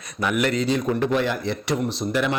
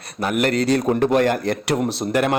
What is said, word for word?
നല്ല രീതിയിൽ കൊണ്ടുപോയാൽ ഏറ്റവും സുന്ദരമായ